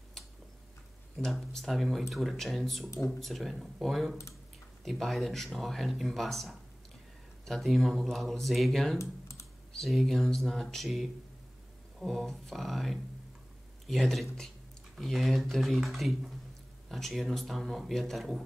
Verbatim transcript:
da stavimo i tu rečenicu u crvenu boju. Die beiden schnorcheln im Wasser. Zatim imamo glagol segeln. Segeln znači ovaj, jedriti. Jedriti. Znači jednostavno vjetar u